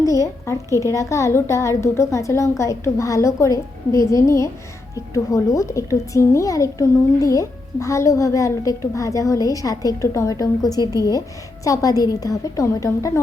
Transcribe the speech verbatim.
দিয়ে আর কেটে রাখা আলুটা আর দুটো কাঁচা লঙ্কা একটু ভালো করে ভেজে নিয়ে একটু হলুদ, একটু চিনি আর একটু নুন দিয়ে ভালোভাবে আলুটা একটু ভাজা হলেই সাথে একটু টমেটো কুচি দিয়ে চাপা দিয়ে দিতে হবে। টমেটোটা